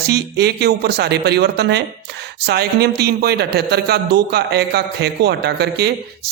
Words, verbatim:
ए के ऊपर सारे परिवर्तन है। सहायक नियम तीन पॉइंट अठहत्तर का दो का ए का ख को हटा करके